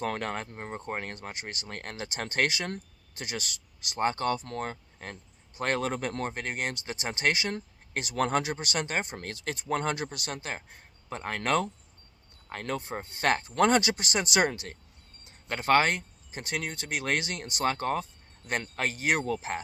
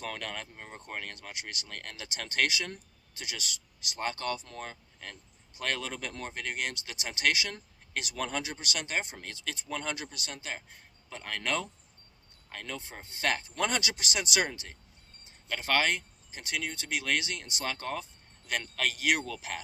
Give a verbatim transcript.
slowing down. I haven't been recording as much recently, and the temptation to just slack off more and play a little bit more video games, the temptation is one hundred percent there for me. It's, it's one hundred percent there. But I know, I know for a fact, one hundred percent certainty, that if I continue to be lazy and slack off, then a year will pass.